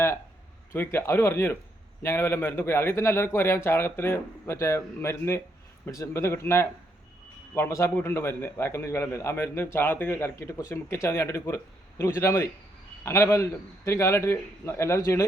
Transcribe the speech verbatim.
ചോദിക്കുക, അവർ പറഞ്ഞു തരും. ഞങ്ങൾ വല്ല മരുന്ന് അല്ലെങ്കിൽ തന്നെ എല്ലാവർക്കും അറിയാം ചാണകത്തിൽ മറ്റേ മരുന്ന് മെഡിസിൻ ഇവിടുന്ന് കിട്ടുന്ന വളമസാപ്പ് കിട്ടുന്നുണ്ട് മരുന്ന് വയക്കുന്ന വെള്ളം മരുന്ന്. ആ മരുന്ന് ചാണകത്തിൽ കലക്കിയിട്ട് കുറച്ച് മുക്കിച്ചാൽ മതി, രണ്ട് മണിക്കൂർ ഇത് കുടിച്ചിട്ടാൽ മതി. അങ്ങനെ ഇപ്പം ഇത്രയും കാലമായിട്ട് എല്ലാവരും ചെയ്യുന്നത്.